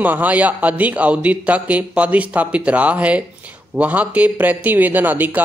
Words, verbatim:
माह या अधिक अवधि तक पद स्थापित रहा है वहाँ के प्रतिवेदन अधिकार